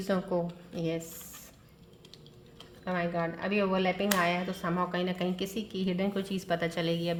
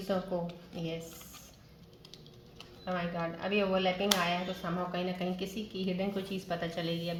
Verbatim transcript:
को yes Oh my God, अभी overlapping आया है तो somehow कहीं ना कहीं किसी की हिडन कोई चीज़ पता चलेगी। अब